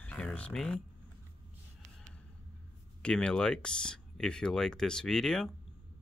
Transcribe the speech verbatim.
Here's me. Give me likes if you like this video.